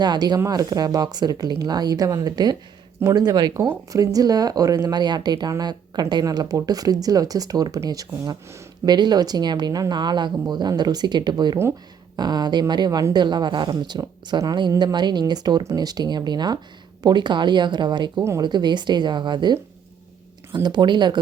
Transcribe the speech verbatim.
அதிகமாக இருக்கிற பாக்ஸ் இருக்குது இல்லைங்களா, இதை வந்துட்டு முடிஞ்ச வரைக்கும் ஃப்ரிட்ஜில் ஒரு இந்த மாதிரி ஏர்டைட்டான கண்டெய்னரில் போட்டு ஃப்ரிட்ஜில் வச்சு ஸ்டோர் பண்ணி வச்சுக்கோங்க. வெளியில் வச்சிங்க அப்படின்னா நாளாகும்போது அந்த ருசி கெட்டு போயிடும், அதே மாதிரி வண்டு எல்லாம் வர ஆரம்பிச்சிடும். ஸோ அதனால் இந்த மாதிரி நீங்கள் ஸ்டோர் பண்ணி வச்சிட்டிங்க அப்படின்னா பொடி காலியாகிற வரைக்கும் உங்களுக்கு வேஸ்டேஜ் ஆகாது. அந்த பொடியில் இருக்க